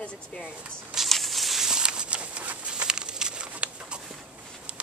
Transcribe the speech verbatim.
his experience.